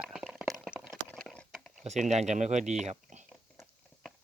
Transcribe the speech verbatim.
เปอร์เซ็นต์ยางจะไม่ค่อยดีครับ